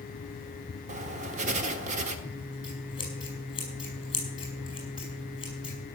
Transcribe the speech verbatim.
(no speech)